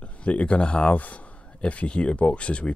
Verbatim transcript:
that you're going to have if you heat your boxes with